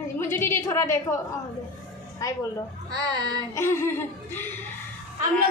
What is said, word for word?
मंजू दीदी थोड़ा देखो, हाय बोल दो। हाय। हम लोग